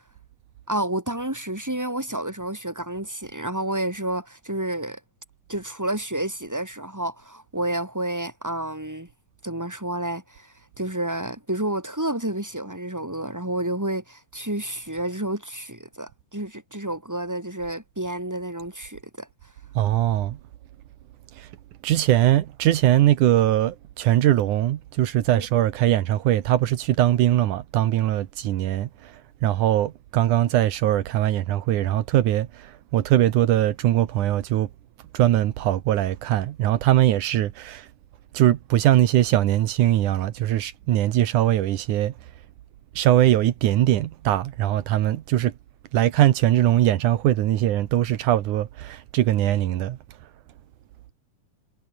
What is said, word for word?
啊，我当时是因为我小的时候学钢琴，然后我也说就是，就除了学习的时候，我也会嗯，怎么说嘞？就是比如说我特别特别喜欢这首歌，然后我就会去学这首曲子，就是这这首歌的就是编的那种曲子。哦，之前之前那个权志龙就是在首尔开演唱会，他不是去当兵了嘛？当兵了几年，然后刚刚在首尔开完演唱会，然后特别我特别多的中国朋友就专门跑过来看，然后他们也是就是不像那些小年轻一样了，就是年纪稍微有一些稍微有一点点大，然后他们就是来看权志龙演唱会的那些人都是差不多这个年龄的。